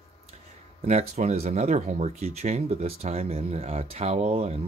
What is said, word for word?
The next one is another Homer keychain, but this time in uh, towel and